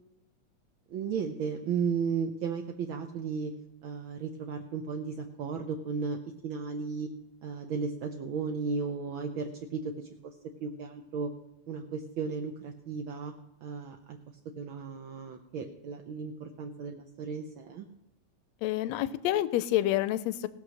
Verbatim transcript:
Niente, mhmm, ti è mai capitato di, uhm, ritrovarti un po' in disaccordo con i finali, uhm, delle stagioni o hai percepito che ci fosse più che altro una questione lucrativa, uhm, al posto che una che che la l'importanza della storia in sé? Ehm, no, effettivamente sì, è vero, nel senso